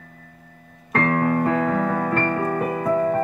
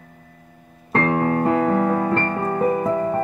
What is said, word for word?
(no speech)